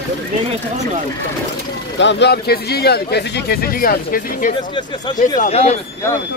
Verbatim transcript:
Tamam dur abi, kesici geldi. Kesici kesici geldi. Kesici kes. Kes kes kes. Kes abi.